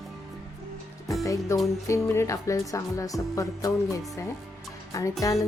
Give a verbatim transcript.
आता एक दोन तीन मिनिट आपल्याला चांगलं असं परतवून घ्यायचं आहे आणि त्यानंतर